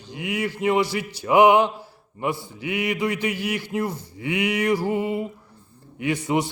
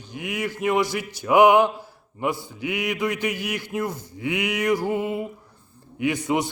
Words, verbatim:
їхнього життя, наслідуйте їхню віру. Ісус